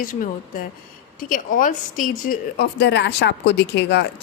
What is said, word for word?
Stage में होता है, ठीक है, all stage of the rash आपको दिखेगा।